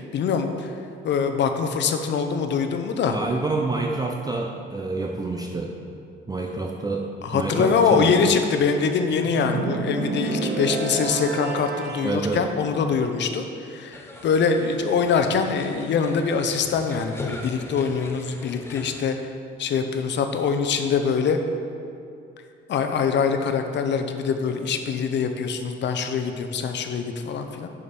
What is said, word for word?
Bilmiyorum, e, bakma fırsatın oldu mu, duydun mu da. Galiba Minecraft'ta e, yapılmıştı. Minecraft'ta Hatırlamıyorum ama Minecraft o yeni çıktı. Benim dediğim yeni yani. Bu Nvidia ilk beş bin serisi ekran kartını evet, duyururken evet. onu da duyurmuştu. Böyle oynarken yanında bir asistan yani. Böyle birlikte oynuyorsunuz, birlikte işte şey yapıyorsunuz. Hatta oyun içinde böyle ayrı ayrı karakterler gibi de böyle işbirliği de yapıyorsunuz. Ben şuraya gidiyorum, sen şuraya git falan filan.